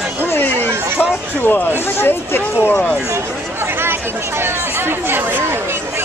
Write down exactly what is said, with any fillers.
Please, talk to us. Shake it for us.